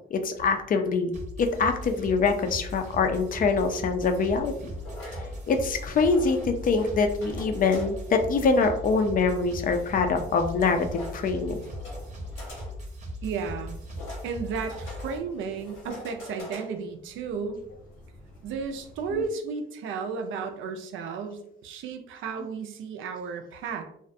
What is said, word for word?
It's actively it actively reconstruct our internal sense of reality. It's crazy to think that we even that even our own memories are product of narrative framing. Yeah, and that framing affects identity too. The stories we tell about ourselves shape how we see our path.